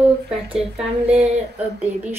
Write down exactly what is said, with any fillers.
Friends and family, a baby